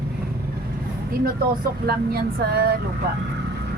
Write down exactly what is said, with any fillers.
Tinutosok lang yan sa lupa.